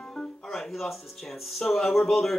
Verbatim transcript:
Alright, he lost his chance. So uh, we're Boulder